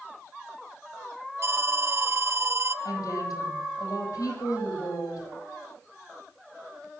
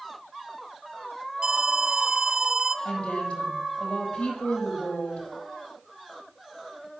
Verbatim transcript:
And then a lot of people in the world